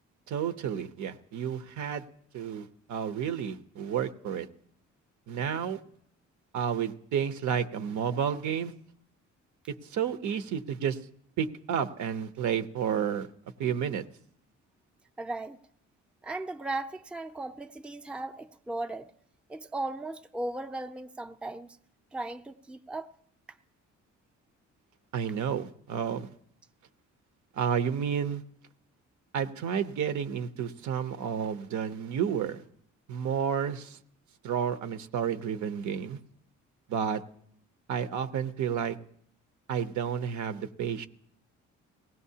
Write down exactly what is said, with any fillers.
Totally, yeah. You had to uh, really work for it. Now, uh, with things like a mobile game, it's so easy to just pick up and play for a few minutes. Right. And the graphics and complexities have exploded. It's almost overwhelming sometimes trying to keep up. I know. Uh, uh, you mean I've tried getting into some of the newer, more strong, I mean, story-driven games, but I often feel like I don't have the patience.